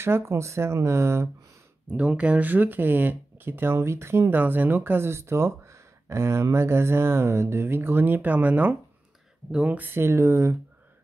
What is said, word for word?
Ça concerne euh, donc un jeu qui, est, qui était en vitrine dans un Occasion Store, un magasin de vide-grenier permanent. Donc c'est le